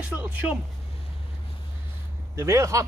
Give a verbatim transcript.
This little chum, they're real hot.